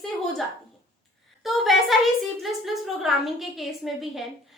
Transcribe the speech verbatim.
से हो जाती है। तो वैसा ही सी प्लस प्लस प्रोग्रामिंग के केस में भी है।